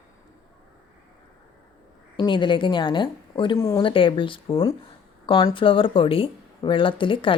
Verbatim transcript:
ഇനി ഇതിലേക്ക് ഞാൻ ഒരു മൂന്ന് ടേബിൾ സ്പൂൺ കോൺഫ്ലവർ പൊടി വെള്ളത്തിൽ കല